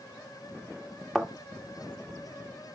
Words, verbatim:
(no speech)